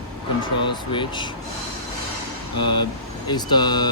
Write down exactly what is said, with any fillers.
control switch uh, is the